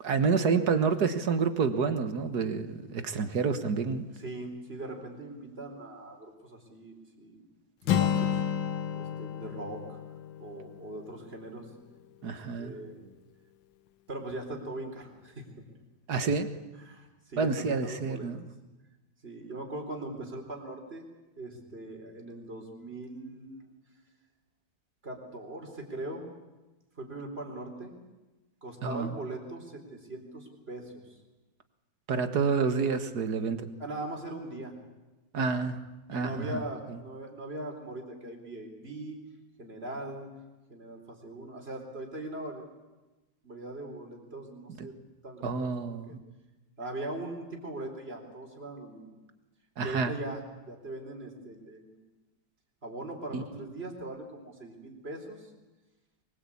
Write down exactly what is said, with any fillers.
Al menos ahí en Pal Norte sí son grupos buenos, ¿no? De extranjeros también. Sí, sí, de repente invitan a grupos así, sí, este, de rock o, o de otros géneros. Ajá. Este, pero pues ya está todo bien caro. ¿Ah, sí? Sí, Bueno, sí ha están de caros los ser, ¿no? boletos. Sí, yo me acuerdo cuando empezó el Pal Norte, este, en el dos mil catorce creo, fue el primer Pal Norte, costaba el Oh, boleto setecientos pesos. para todos los días del evento. Ah, nada más era un día. Ah, No ah, había, ajá, ok. no había, no había como ahorita que hay V I P, general, general fase uno. O sea, ahorita hay una vari- variedad de boletos, no sé, De- tan grandes porque Oh, había un tipo de boleto y ya, todos iban a lo mismo. Y ahorita ajá. ya, ya te venden este abono para los tres Y, días, te vale como seis mil pesos